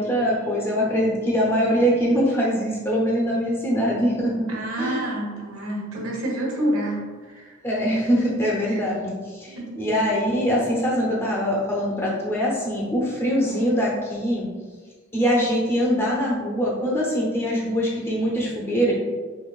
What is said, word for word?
Outra coisa, eu acredito que a maioria aqui não faz isso, pelo menos na minha cidade. Ah, tá. Então deve ser de outro lugar. É, é verdade. E aí, a sensação que eu tava falando pra tu é assim, o friozinho daqui e a gente andar na rua, quando assim tem as ruas que tem muitas fogueiras,